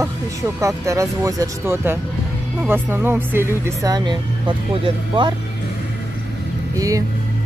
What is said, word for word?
Еще как-то развозят что-то. Ну, в основном все люди сами подходят в бар и